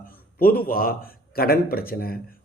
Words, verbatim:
பொதுவாக கடன் பிரச்சனை,